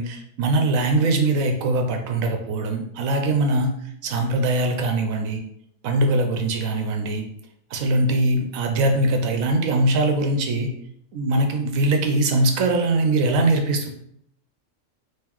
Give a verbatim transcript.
మన లాంగ్వేజ్ మీద ఎక్కువగా పట్టుండకపోవడం, అలాగే మన సాంప్రదాయాలు కానివ్వండి, పండుగల గురించి గానివ్వండి, అసలంటి ఆధ్యాత్మికత ఇలాంటి అంశాల గురించి మనకి వీళ్ళకి ఈ సంస్కారాలనేవి మీరెలా నేర్పిస్తూ